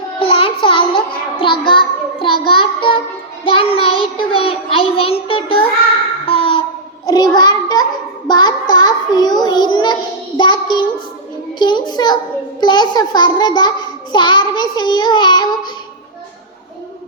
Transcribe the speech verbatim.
plans all forgot, forgot. Then night I went to uh, reward both of you in the king's king's place for the service you have